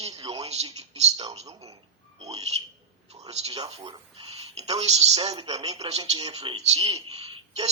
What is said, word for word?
milhões de cristãos no mundo, hoje, fora os que já foram. Então, isso serve também para a gente refletir